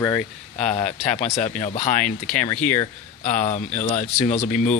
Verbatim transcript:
Uh, tap once up, you know, behind the camera here. Um, you know, soon those will be moved.